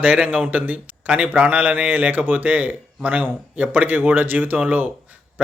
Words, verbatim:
ధైర్యంగా ఉంటుంది. కానీ ప్రాణాలనే లేకపోతే మనం ఎప్పటికీ కూడా జీవితంలో